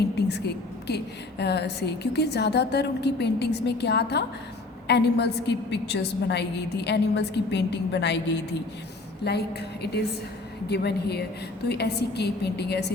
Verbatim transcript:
Paintings के, के आ, से, क्योंकि ज़्यादातर उनकी पेंटिंग्स में क्या था, एनिमल्स की पिक्चर्स बनाई गई थी, एनिमल्स की पेंटिंग बनाई गई थी, like it is given here. तो ऐसी की पेंटिंग ऐसी